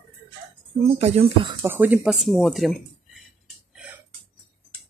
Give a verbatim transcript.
Ну, пойдем походим, посмотрим.